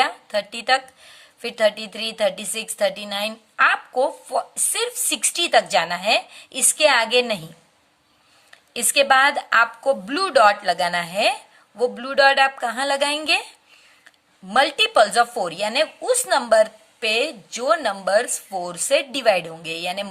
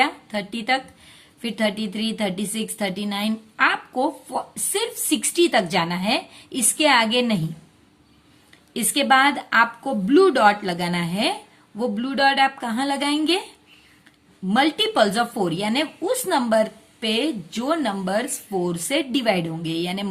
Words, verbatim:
Thirty तक, फिर thirty three, thirty six, thirty nine, आपको सिर्फ सिक्सटी तक जाना है, इसके आगे नहीं। इसके बाद आपको ब्लू डॉट लगाना है। वो ब्लू डॉट आप कहाँ लगाएंगे? मल्टीपल्स ऑफ फोर, यानी उस नंबर पे जो नंबर्स फोर से डिवाइड होंगे, यानी